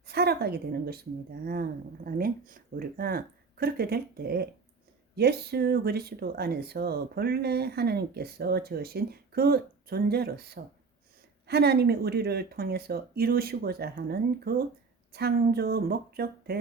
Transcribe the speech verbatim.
살아가게 되는 것입니다. 아멘. 우리가 그렇게 될 때 예수 그리스도 안에서 본래 하나님께서 지으신 그 존재로서 하나님이 우리를 통해서 이루시고자 하는 그 창조 목적대로